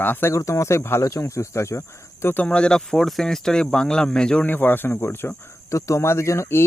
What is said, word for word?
আশা করি তোমরা সবাই ভালো আছো এবং সুস্থ আছো। তো তোমরা যারা ফোর্থ সেমিস্টারে বাংলা মেজর নিয়ে পড়াশোনা করছো, তো তোমাদের জন্য এই